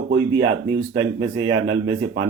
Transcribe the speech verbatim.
कोई भी आदमी उस टैंक में से या नल में से पानी